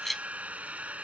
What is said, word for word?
(no speech)